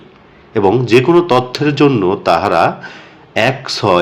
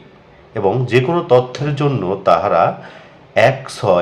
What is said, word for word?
এবং যে কোনো তথ্যের জন্য তাহারা এক ছয়